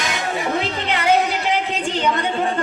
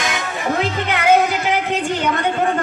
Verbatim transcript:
দুই থেকে আড়াই হাজার টাকা কেজি আমাদের কোনো